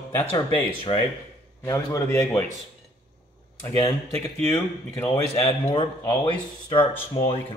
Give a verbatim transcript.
that's our base, right? Now we go to the egg whites. Again, take a few. You can always add more. Always start small. You can